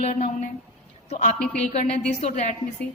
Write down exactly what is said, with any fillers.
noun है, तो आपने फिल करना है दिस और दैट में से